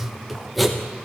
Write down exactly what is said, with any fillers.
(no speech)